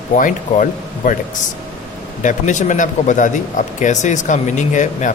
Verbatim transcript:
Point called vertex. Definition मैंने आपको बता दी, अब कैसे इसका मीनिंग है मैं